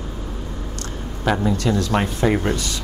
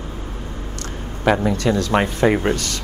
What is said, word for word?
Badminton is my favourite